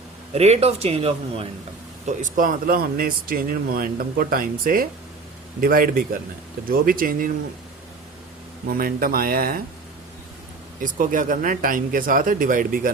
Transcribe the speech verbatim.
Rate of change of momentum, तो इसका मतलब हमने इस चेंज इन मोमेंटम को टाइम से डिवाइड भी करना है। तो जो भी चेंज इन मोमेंटम आया है इसको क्या करना है, टाइम के साथ डिवाइड भी करना है।